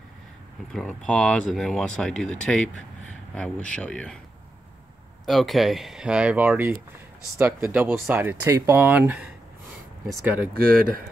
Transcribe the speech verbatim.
I'll put on a pause, and then once I do the tape, I will show you. Okay, I've already stuck the double-sided tape on. It's got a good